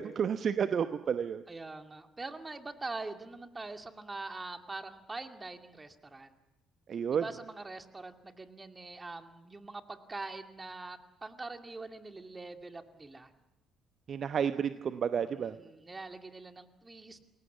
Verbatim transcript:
Klaseng adobo pala yun. Kaya nga. Pero maiba tayo, doon naman tayo sa mga uh, parang fine dining restaurant. Ayun. Diba sa mga restaurant na ganyan eh, um, yung mga pagkain na pangkaraniwan na nile-level up nila. Hina-hybrid kumbaga, di ba? Hmm, nilalagay nila ng twist,